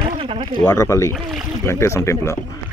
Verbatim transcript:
వాడ్రపల్లి Venkateswara temple.